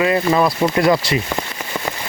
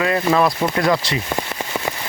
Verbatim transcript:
নামাজ পড়তে যাচ্ছি।